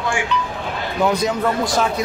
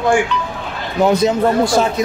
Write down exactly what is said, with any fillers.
Nós viemos almoçar aqui